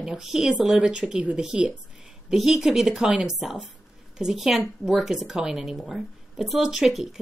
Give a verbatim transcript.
Now, he is a little bit tricky who the he is. The he could be the Kohen himself, because he can't work as a Kohen anymore. But it's a little tricky.